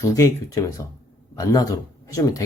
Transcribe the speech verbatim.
두 개의 교점에서 만나도록 해주면 되겠습니다.